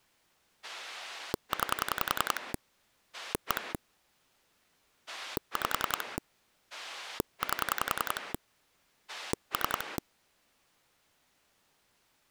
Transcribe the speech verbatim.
(no speech)